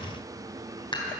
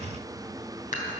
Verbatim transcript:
(no speech)